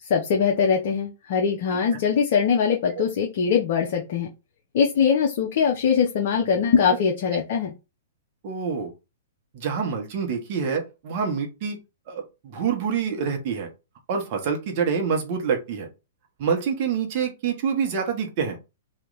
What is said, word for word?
सबसे बेहतर रहते हैं। हरी घास, जल्दी सड़ने वाले पत्तों से कीड़े बढ़ सकते हैं। इसलिए ना सूखे अवशेष इस्तेमाल करना काफी अच्छा रहता है। ओह! जहाँ मल्चिंग देखी है, वहाँ मिट्टी अ, भूर-भूरी रहती है और फसल की जड़ें मजबूत लगती है। मल्चिंग के नीचे केंचुए भी ज़्यादा दिखते हैं।